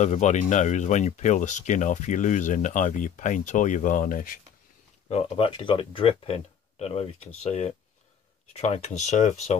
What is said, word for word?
Everybody knows when you peel the skin off, you're losing either your paint or your varnish. Oh, I've actually got it dripping. Don't know if you can see it. To try and conserve some.